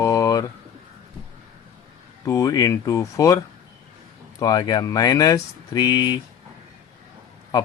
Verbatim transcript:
और two into four तो आ गया माइनस थ्री